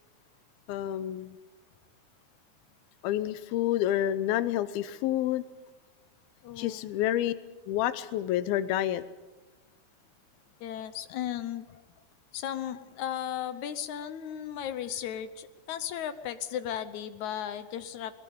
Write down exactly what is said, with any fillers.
um, oily food or non-healthy food. She's Oh, very watchful with her diet. yes, and some uh, based on my research, cancer affects the body by disrupt